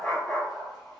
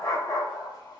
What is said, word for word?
(no speech)